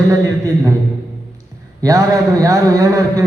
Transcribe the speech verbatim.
ನಿರ್ತಿದ್ವಿ. ಯಾರಾದರೂ ಯಾರು ಹೇಳೋರು